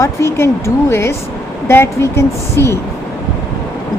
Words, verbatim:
what we can do is that we can see